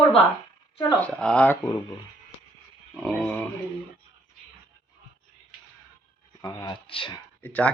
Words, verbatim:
করবা চলো চা করব ও আচ্ছা এই চা